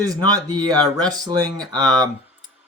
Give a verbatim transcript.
is not the uh, wrestling um,